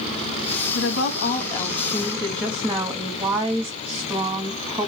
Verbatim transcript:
But above all else, she needed just now a wise, strong, helpful